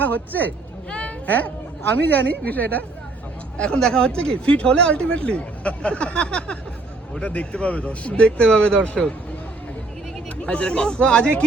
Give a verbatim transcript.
হচ্ছে হ্যাঁ আমি জানি বিষয়টা এখন দেখা হচ্ছে কি ফিট হলে আলটিমেটলি ওটা দেখতে পাবে দর্শক দেখতে পাবে দর্শক আজকে